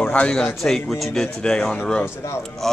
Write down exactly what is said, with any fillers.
How are you going to take what you did today on the road? Uh,